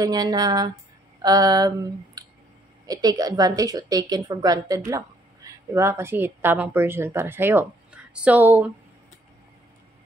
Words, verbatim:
niya na um, i-take advantage o taken for granted lang. Diba? Kasi tamang person para sa'yo. So,